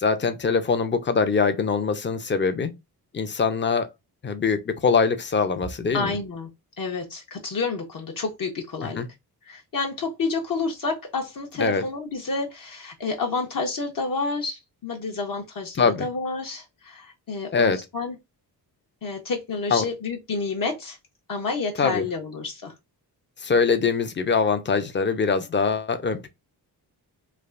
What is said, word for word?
Zaten telefonun bu kadar yaygın olmasının sebebi insanlığa, eee, büyük bir kolaylık sağlaması, değil mi? Aynen. Evet, katılıyorum bu konuda. Çok büyük bir Hı hı. kolaylık. Yani toplayacak olursak aslında Evet. telefonun bize, eee, avantajları da var ama dezavantajları Tabii. da var. Eee, o Evet. yüzden, eee, Ama teknoloji büyük bir nimet ama Tabii. yeterli olursa. Söylediğimiz gibi avantajları biraz daha ön